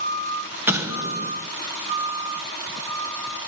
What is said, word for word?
(no speech)